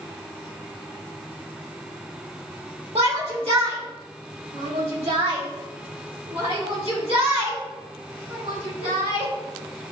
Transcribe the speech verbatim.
Why won't you die? Why won't you die? Why won't you die? Why won't you die?